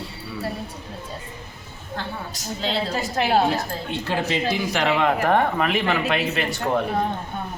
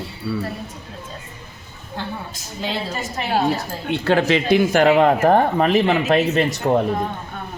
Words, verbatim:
ఇక్కడ పెట్టిన తర్వాత మళ్ళీ మనం పైకి పెంచుకోవాలి.